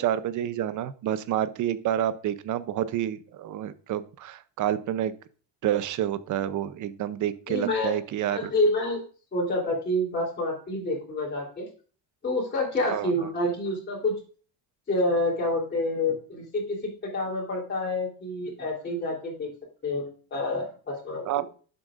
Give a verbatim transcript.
चार बजे ही जाना। भस्म आरती एक बार आप देखना, बहुत ही अ, एक काल्पनिक दृश्य होता है वो, एकदम देख के नहीं, मैं लगता है कि यार। वैसे मैं सोचा था कि बस आरती देखूंगा जाके। तो उसका क्या हाँ सीन हाँ। होता है कि उसका कुछ अ, क्या बोलते हैं, रिसिप्ट रिसिप्ट कटाना पड़ता है कि ऐसे ही जाके देख सकते हैं अ, भस्म आरती? आप